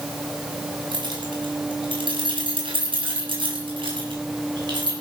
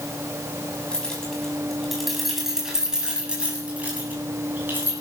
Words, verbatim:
(no speech)